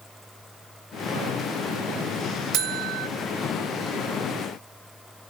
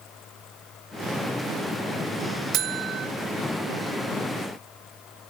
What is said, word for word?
(no speech)